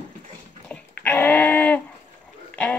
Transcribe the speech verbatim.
Uh, uh.